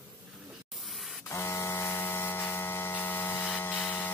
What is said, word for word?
(no speech)